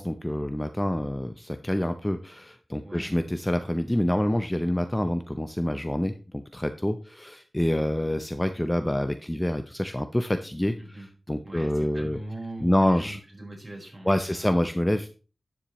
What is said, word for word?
Donc heu, le matin, heu, ça caille un peu. Donc Ouais. je mettais ça l'après-midi, mais normalement j'y allais le matin avant de commencer ma journée, donc très tôt et heu, c'est vrai que là, bah, avec l'hiver et tout ça, je suis un peu fatigué. Mmh mh. Donc Ouais, c'est pas le heu, moment où les non, gens ont je le plus de motivation, ouais, ouais. c'est ça, moi je me lève